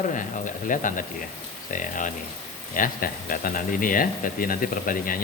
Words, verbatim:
Oh, nggak kelihatan tadi ya. Saya oh ini ya, sudah kelihatan nanti ini ya. Berarti nanti perbandingannya